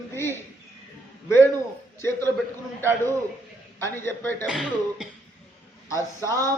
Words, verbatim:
వేణు చేతిలో పెట్టుకుని ఉంటాడు అని చెప్పేటప్పుడు అస్సాం